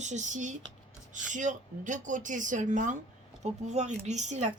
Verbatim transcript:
ceci sur deux côtés seulement pour pouvoir y glisser la